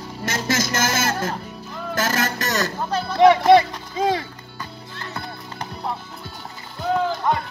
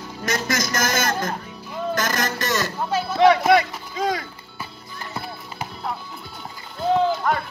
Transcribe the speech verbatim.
Nanti sekarang Pamandu.